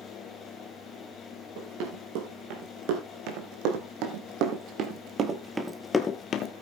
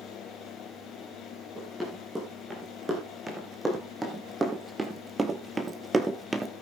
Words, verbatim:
(no speech)